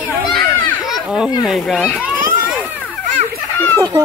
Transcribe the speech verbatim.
Oh my god.